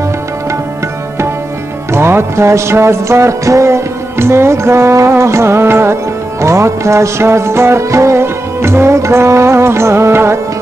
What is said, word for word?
آتش از برق نگاهت، آتش از برق نگاهت